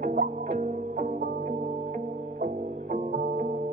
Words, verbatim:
(no speech)